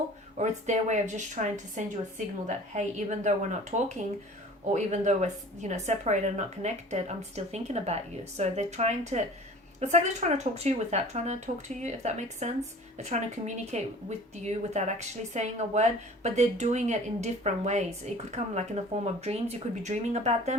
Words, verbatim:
or it's their way of just trying to send you a signal that, hey, even though we're not talking, or even though we're, you know, separated and not connected, I'm still thinking about you. So they're trying to, it's like they're trying to talk to you without trying to talk to you, if that makes sense. They're trying to communicate with you without actually saying a word, but they're doing it in different ways. It could come like in the form of dreams. You could be dreaming about them,